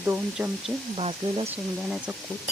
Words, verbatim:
दोन चमचे भाजलेल्या शेंगदाण्याचं कूट,